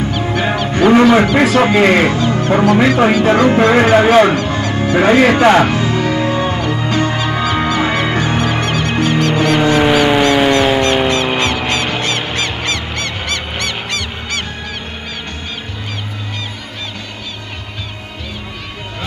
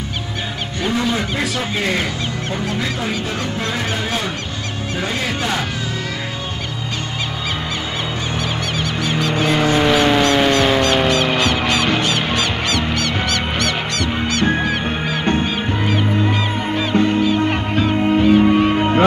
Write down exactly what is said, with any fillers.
Un humo espeso que por momentos interrumpe ver el avión, pero ahí está.